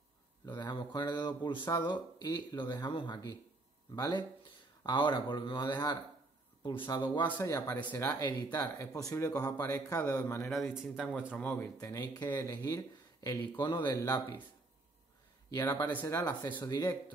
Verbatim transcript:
Lo dejamos con el dedo pulsado y lo dejamos aquí, ¿vale? Ahora volvemos a dejar pulsado WhatsApp y aparecerá editar. Es posible que os aparezca de manera distinta en vuestro móvil. Tenéis que elegir el icono del lápiz y ahora aparecerá el acceso directo.